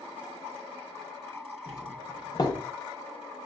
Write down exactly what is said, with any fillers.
(no speech)